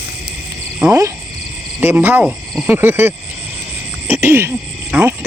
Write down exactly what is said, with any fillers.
เอาเต็มเผาเอา